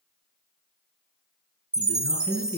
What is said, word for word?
He does not hesitate.